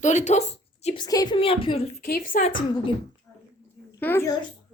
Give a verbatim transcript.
Doritos cips keyfi mi yapıyoruz? Keyif saati mi bugün? Hı?